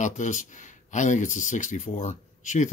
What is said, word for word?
about this. I think it's a sixty-four. She